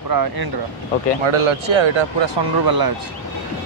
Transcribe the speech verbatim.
पूरा and row okay model अछि आ एटा पूरा सनरूफ वाला अछि